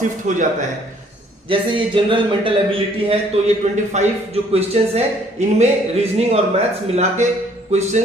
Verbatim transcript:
Shift हो जाता है। जैसे ये जनरल मेंटल एबिलिटी है तो ये पच्चीस जो क्वेश्चंस है इनमें रीजनिंग और मैथ्स मिला के क्वेश्चन